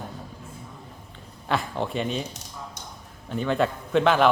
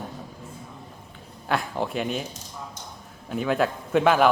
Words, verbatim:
อ่ะโอเคอันนี้อันนี้มาจากเพื่อนบ้านเรา